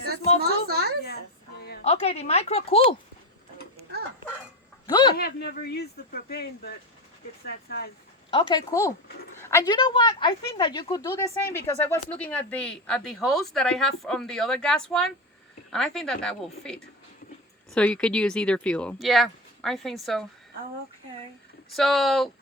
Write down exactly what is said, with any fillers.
That's small, small size? Yes. Yeah. Okay, the micro, cool. Oh. Good. I have never used the propane, but it's that size. Okay, cool. And you know what? I think that you could do the same because I was looking at the at the hose that I have from the other gas one, and I think that that will fit. So you could use either fuel. Yeah, I think so. Oh, okay. So